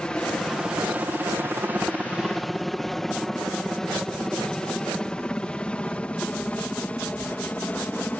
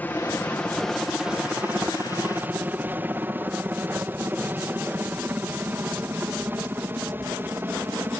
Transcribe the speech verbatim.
(no speech)